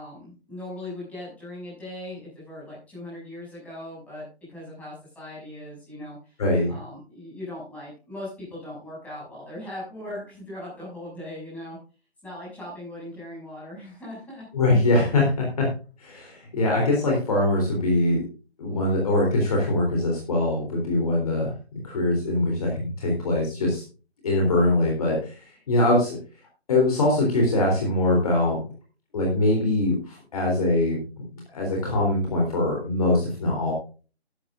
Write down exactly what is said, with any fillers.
um, normally would get during a day if it were like two hundred years ago. But because of how society is, you know, Right. um, you, you don't like most people don't work out while they're at work throughout the whole day. You know, it's not like chopping wood and carrying water. Right, yeah. Yeah, I guess, like, farmers would be one of the or construction workers as well would be one of the careers in which that could take place just inadvertently, but, you know, I was I was also curious to ask you more about, like, maybe f as a as a common point for most, if not all